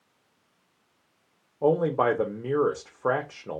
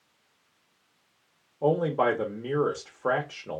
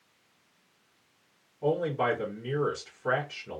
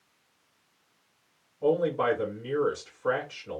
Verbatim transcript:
Only by the merest fractional